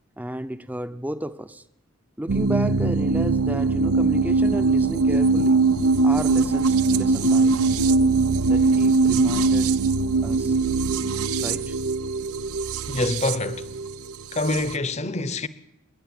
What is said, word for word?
and it hurt both of us. Looking back, I realized that you know communication and listening carefully are lessons lesson life that keep reminded us, right? Yes, perfect. Communication is key.